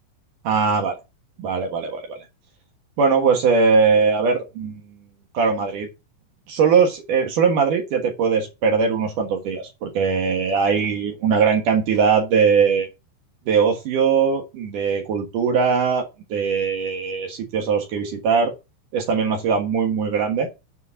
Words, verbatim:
Ah, vale, vale, vale, vale, vale. Bueno, pues eh, a ver, mm, claro, Madrid. Solo, es- eh, solo en Madrid ya te puedes perder unos cuantos días, porque hay una gran cantidad de, de ocio, de cultura, de sitios a los que visitar. Es también una ciudad muy, muy grande.